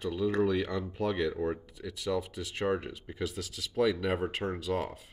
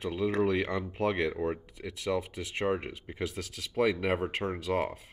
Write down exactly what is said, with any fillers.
to literally unplug it or it, it self-discharges, because this display never turns off.